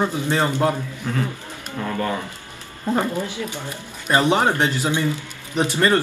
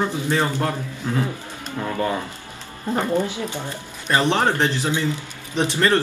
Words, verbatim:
There's meat on the bottom. Mm-hmm. On the bottom. Okay. Yeah, a lot of veggies. I mean, the tomatoes